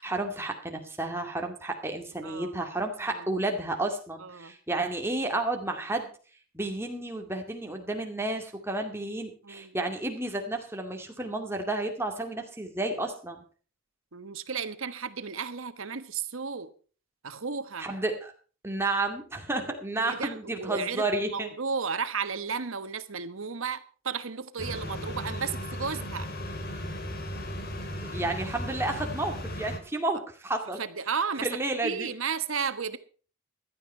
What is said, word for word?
حرام في حق نفسها، حرام في حق آه، إنسانيتها، حرام في حق آه، ولادها أصلا. آه، يعني إيه أقعد مع حد بيهني ويبهدلني قدام الناس وكمان بيهين؟ إمم. يعني ابني ذات نفسه لما يشوف المنظر ده هيطلع سوي نفسي إزاي أصلا؟ المشكلة إن كان حد من أهلها كمان في السوق، أخوها. حد؟ نعم. نعم، وندم انتي وعرف بتهزري. الموضوع، راح على اللمة والناس ملمومة، اتضح إن أخته هي اللي مضروبة، قام ماسك في جوزها. يعني الحمد لله أخد موقف، يعني في موقف حصل خد آه، في مسك الليلة فيه، دي. ما سابه يا بت